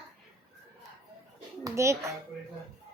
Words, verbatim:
देख